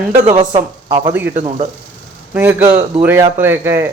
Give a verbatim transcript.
രണ്ട് ദിവസം അവധി കിട്ടുന്നുണ്ട്. നിങ്ങൾക്ക് ദൂരയാത്രയൊക്കെ